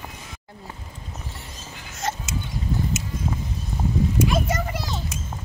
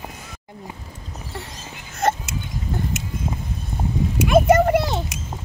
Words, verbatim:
It's over there.